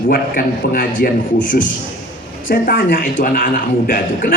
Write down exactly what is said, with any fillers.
buatkan pengajian khusus. Saya tanya itu anak-anak muda itu, kenapa